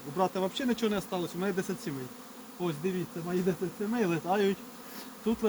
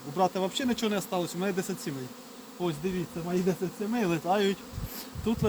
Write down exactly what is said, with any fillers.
У брата взагалі нічого не залишилось, у мене десять сімей. Ось дивіться, мої десять сімей летають. Тут